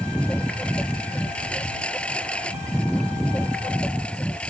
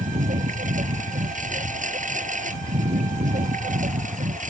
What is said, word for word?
(no speech)